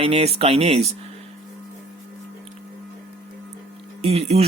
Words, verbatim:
kinase kinase